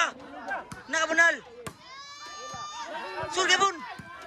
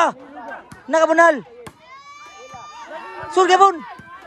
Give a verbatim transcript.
Nakabunal. Surya bun.